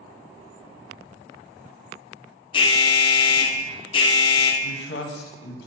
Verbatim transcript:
We trust in